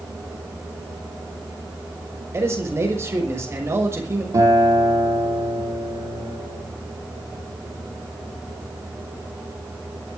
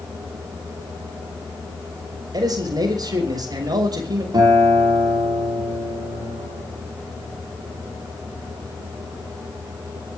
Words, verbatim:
Edison's native shrewdness and knowledge of human